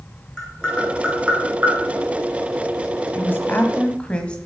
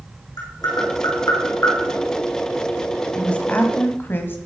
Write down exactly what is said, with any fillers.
Yes, after crisp,